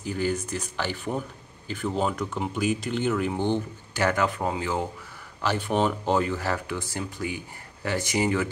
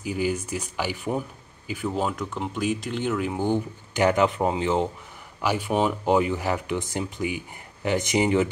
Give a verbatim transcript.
erase this iPhone. If you want to completely remove data from your iPhone, or you have to simply uh, change your